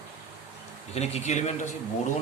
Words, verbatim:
এখানে কি কি এলিমেন্ট আছে? বোরন